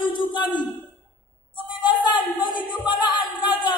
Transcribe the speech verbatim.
rujukan kebebasan bagi keparaan raga